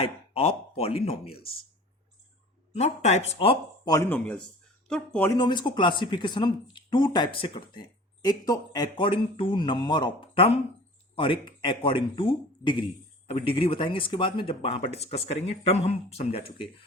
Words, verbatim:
type of polynomials. Now types of polynomials. तो polynomials को classification हम टू टाइप से करते हैं, एक तो according to number of term और एक अकॉर्डिंग टू डिग्री. अभी डिग्री बताएंगे इसके बाद में जब वहां पर डिस्कस करेंगे, टर्म हम समझा चुके.